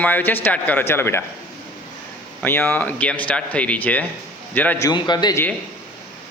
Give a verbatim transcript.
આવ્યો છે સ્ટાર્ટ કરો. ચાલો બેટા, અહીંયા ગેમ સ્ટાર્ટ થઈ રહી છે. જરા ઝૂમ કરી દેજે.